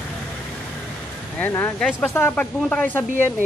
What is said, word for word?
Ayan ha. Guys, basta pag pumunta kayo sa B M A,